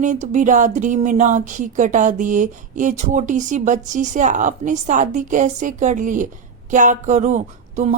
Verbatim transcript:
नित बिरादरी में नाक ही कटा दिए। ये छोटी सी बच्ची से आपने शादी कैसे कर लिए? क्या करूं? तुम